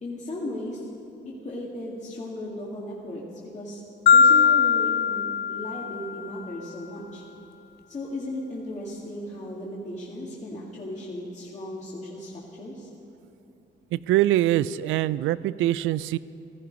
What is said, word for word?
In some ways, it created stronger local networks because personal reli- I mean, reliability matters so much. So, isn't it interesting how limitations can actually shape strong social structures? It really is, and reputation seems